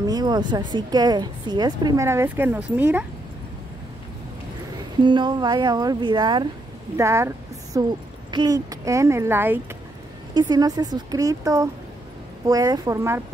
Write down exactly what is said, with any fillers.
Amigos, así que si es primera vez que nos mira, no vaya a olvidar dar su clic en el like, y si no se ha suscrito puede formar parte